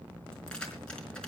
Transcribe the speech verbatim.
(no speech)